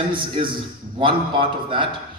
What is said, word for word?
is one part of that.